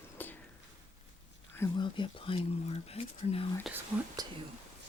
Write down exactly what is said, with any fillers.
I will be applying more of it. For now, I just want to